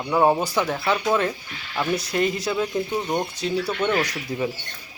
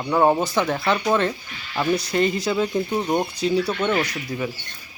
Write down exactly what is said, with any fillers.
আপনার অবস্থা দেখার পরে আপনি সেই হিসাবে কিন্তু রোগ চিহ্নিত করে ওষুধ দিবেন।